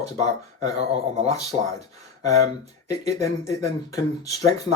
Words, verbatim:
talked about uh, on the last slide, um, it, it then it then can strengthen that